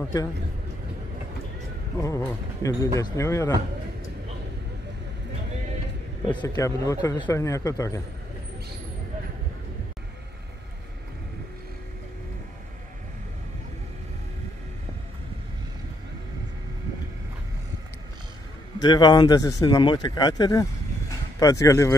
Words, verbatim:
Okay. O, jest didesni yra. Pasikept būtų visai nieko tokio. Dvi valandas esi namuoti katerį, pats gali